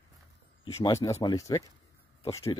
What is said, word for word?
Die schmeißen erstmal nichts weg. Das steht